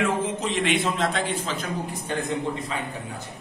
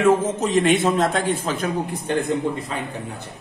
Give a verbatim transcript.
लोगों को ये नहीं समझ आता कि इस फंक्शन को किस तरह से हमको डिफाइन करना चाहिए।